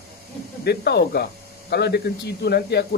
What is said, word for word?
Dia tahu kah kalau dia kenci tu nanti aku